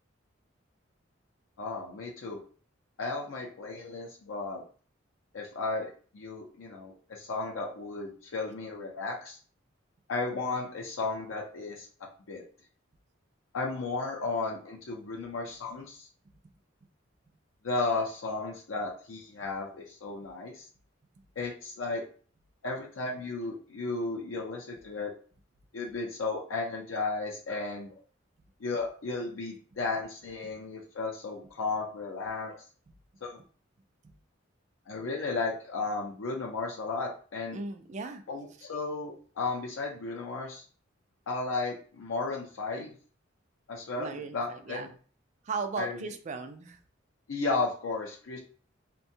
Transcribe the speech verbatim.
Oh, me too. I have my playlist, but if I you you know a song that would feel me relax, I want a song that is upbeat. I'm more on into Bruno Mars songs. The songs that he have is so nice. It's like every time you you you listen to it, you'll be so energized and you you'll be dancing. You feel so calm, relaxed. So I really like um Bruno Mars a lot, and Mm, yeah. also um beside Bruno Mars, I like Maroon Five as well Maroon back five, then. yeah. How about I Chris Brown? Yeah, of course, Chris.